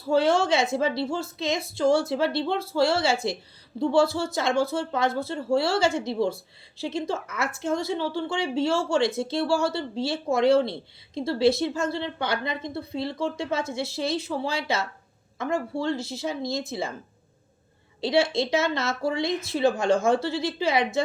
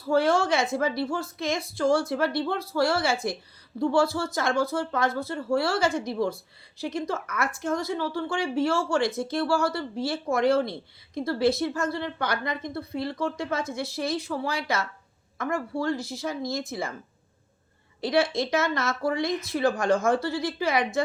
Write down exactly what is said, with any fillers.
হয়েও গেছে বা ডিভোর্স কেস চলছে বা ডিভোর্স হয়েও গেছে, দু বছর চার বছর পাঁচ বছর হয়েও গেছে ডিভোর্স, সে কিন্তু আজকে হয়তো সে নতুন করে বিয়েও করেছে, কেউ বা হয়তো বিয়ে করেও নি, কিন্তু বেশিরভাগ জনের পার্টনার কিন্তু ফিল করতে পারছে যে সেই সময়টা আমরা ভুল ডিসিশান নিয়েছিলাম, এটা এটা না করলেই ছিল ভালো, হয়তো যদি একটু অ্যাডজাস্ট